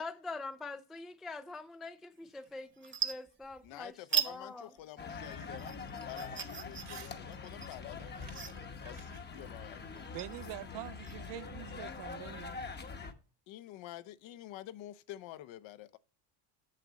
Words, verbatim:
یاد دارم. پس تو یکی از همونایی که فیش فیک میفرستم. نه اتفاقا من چون خودم مشتری دارم خودم بلدم. بنی زرکان فیش فیک میفرستم. این اومده این اومده مفت ما رو ببره.